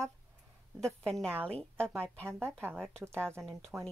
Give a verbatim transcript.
the finale of my Pen by Palette two thousand twenty